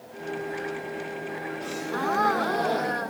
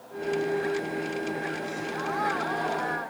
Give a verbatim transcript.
(no speech)